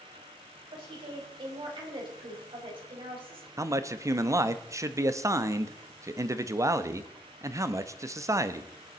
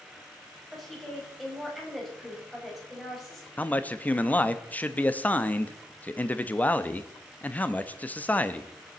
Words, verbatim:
but he gave a more eminent proof of it in our How system. much of human life should be assigned to individuality and how much to society?